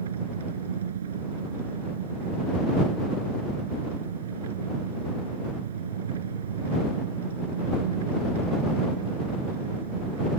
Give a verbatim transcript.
(no speech)